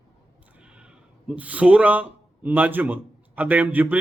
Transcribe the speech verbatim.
സൂറ നജ്മ് അദ്ദേഹം ജിബ്രീൽ